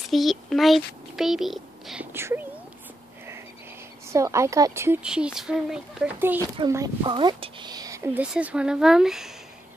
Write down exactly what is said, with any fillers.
See my baby trees. So I got two trees for my birthday from my aunt, and this is one of them.